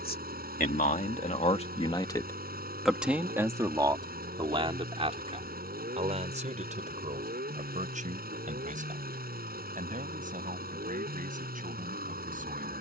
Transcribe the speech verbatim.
in mind and art united, obtained as their lot the land of Attica, a land suited to the growth of virtue and wisdom. And there they settled a great race of children of the soil,